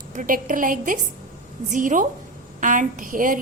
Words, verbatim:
protector like this, zero, and here